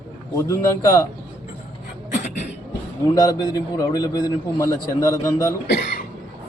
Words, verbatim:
పొద్దుందాక గుండాల బెదిరింపు, రౌడీల బెదిరింపు, మళ్ళీ చందాల దందాలు,